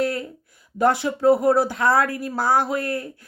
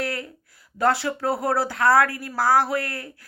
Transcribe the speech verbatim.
দশ প্রহর ধারিণী মা হয়ে